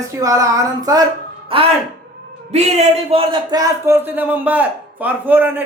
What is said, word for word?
Festivala Anand sir, and be ready for the crash course in November for four hundred